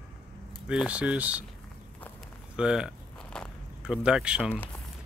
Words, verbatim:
This is the production